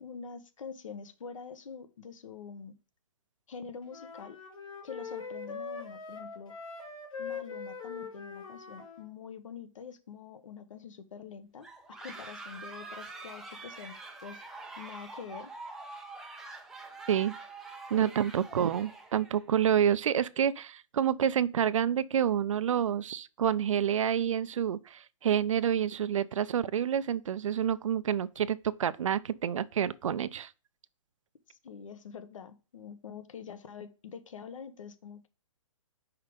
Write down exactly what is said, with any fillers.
unas canciones fuera de su, de su género musical que lo sorprenden a uno. Por ejemplo, Maluma también tiene una canción muy bonita y es como una canción súper lenta a comparación de otras que ha hecho que son pues nada que ver. Sí, no, tampoco, tampoco lo veo. Sí, es que como que se encargan de que uno los congele ahí en su género y en sus letras horribles, entonces uno como que no quiere tocar nada que tenga que ver con ellos. Sí, es verdad. Uno como que ya sabe de qué hablan, entonces como que